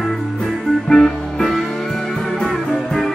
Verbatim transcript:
(no speech)